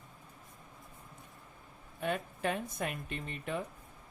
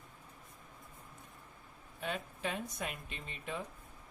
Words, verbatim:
At ten centimeters,